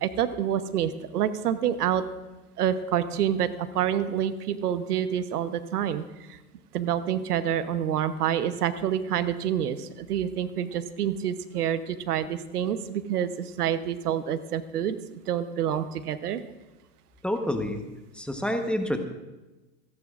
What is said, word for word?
I thought it was missed, like something out of cartoon, but apparently people do this all the time. The melting cheddar on warm pie is actually kind of genius. Do you think we've just been too scared to try these things because society told us some foods don't belong together? Totally. Society introduced